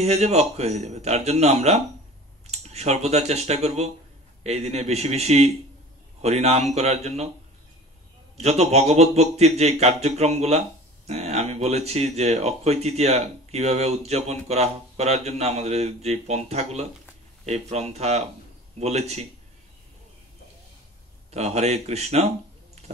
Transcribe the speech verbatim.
হয়ে যাবে, অক্ষয় হয়ে যাবে। তার জন্য আমরা সর্বদা চেষ্টা করব এই দিনে বেশি বেশি হরিনাম করার জন্য। যত ভগবত ভক্তির যে কার্যক্রমগুলা আমি বলেছি যে অক্ষয় তৃতীয়া কিভাবে উদযাপন করা করার জন্য আমাদের যে পন্থাগুলো, এই পন্থা বলেছি। তো হরে কৃষ্ণ।